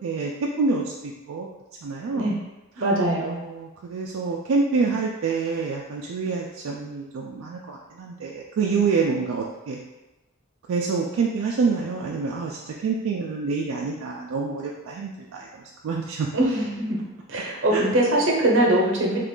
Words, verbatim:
예 태풍이 올 수도 있고 그렇잖아요. 네. 맞아요. 어 그래서 캠핑할 때 약간 주의할 점이 좀 많을 것 같긴 한데 그 이후에 뭔가 어떻게 계속 캠핑하셨나요? 아니면 '아 진짜 캠핑은 내 일이 아니다. 너무 어렵다. 힘들다.' 이러면서 그만두셨나요? 어 근데 사실 그날 너무 재밌